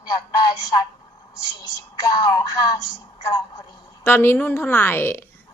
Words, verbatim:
อยากได้สักสี่สิบเก้าห้าสิบกำลังพอดีตอนนี้นุ่นเท่าไหร่